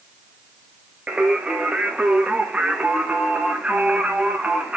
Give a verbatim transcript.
Todo